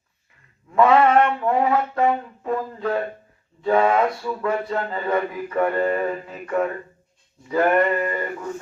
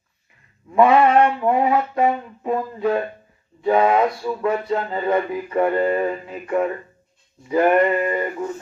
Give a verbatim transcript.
महामोहतम पुंज जासु बचन रवि कर निकर। जय गुरु।